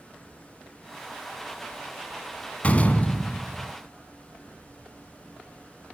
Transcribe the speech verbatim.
(no speech)